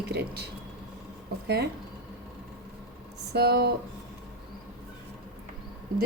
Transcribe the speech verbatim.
secret. Okay, so